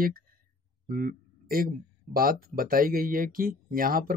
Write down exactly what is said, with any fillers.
एक एक बात बताई गई है कि यहाँ पर